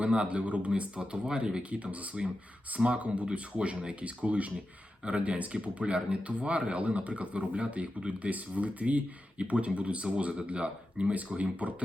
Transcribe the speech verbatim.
Вина для виробництва товарів, які там за своїм смаком будуть схожі на якісь колишні радянські популярні товари, але, наприклад, виробляти їх будуть десь в Литві і потім будуть завозити для німецького імпортера.